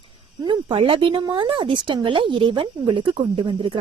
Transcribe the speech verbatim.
இன்னும் பலவிதமான அதிர்ஷ்டங்களை இறைவன் உங்களுக்கு கொண்டு வந்திருக்கிறார்.